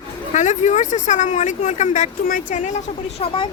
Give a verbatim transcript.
Hello viewers, আসসালামু আলাইকুম, welcome back to my channel. আশা করি সবাই